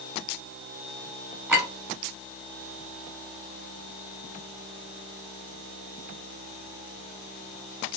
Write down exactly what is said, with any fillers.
(no speech)